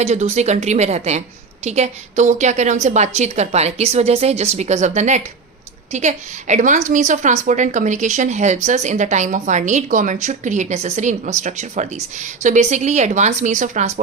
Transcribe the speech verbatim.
जो दूसरी कंट्री में रहते हैं, ठीक है, तो वो क्या कर रहे हैं, उनसे बातचीत कर पा रहे हैं, किस वजह से, just because of the net, ठीक है। Advanced means of transport and communication helps us in the time of our need, government should create necessary infrastructure for this. So basically advance means of transport